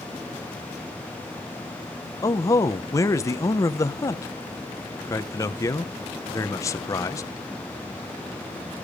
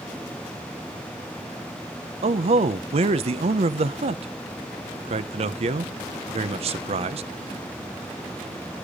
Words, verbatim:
Oh ho, where is the owner of the hut? Cried Pinocchio, very much surprised.